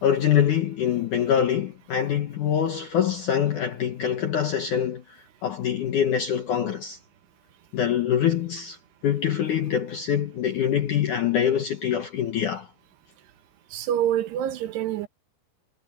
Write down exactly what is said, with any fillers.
originally in Bengali, and it was first sung at the Calcutta session of the Indian National Congress. The lyrics beautifully depict the unity and diversity of India. So it was written in